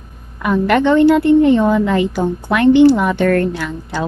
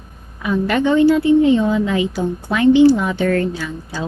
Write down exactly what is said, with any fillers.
Ang gagawin natin ngayon ay itong climbing ladder ng Telkom.